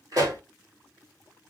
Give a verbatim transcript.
(no speech)